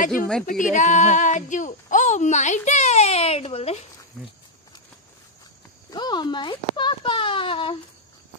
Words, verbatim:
Raju Raju oh my dad बोल रहे, oh my पापा।